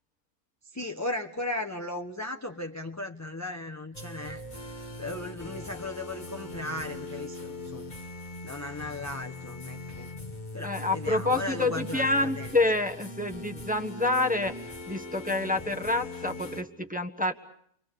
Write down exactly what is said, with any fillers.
Sì, ora ancora non l'ho usato perché ancora zanzare non ce n'è. Eh, Mi sa che lo devo ricomprare perché hai visto, insomma, da un anno all'altro, non è che... Però Eh, a vediamo, ora lo proposito di guardo la scadenza. piante, se di zanzare, visto che hai la terrazza, potresti piantare.